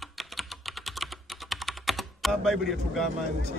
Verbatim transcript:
Bayibuli etugamba nti